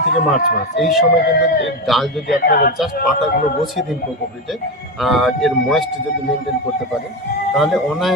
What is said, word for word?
থেকে মার্চ মাস এই সময় কিন্তু ডাল যদি আপনারা জাস্ট পাতাগুলো বসিয়ে দিন কোকোপিটে আর এর ময়েস্ট যদি মেনটেন করতে পারেন তাহলে অনায়াসে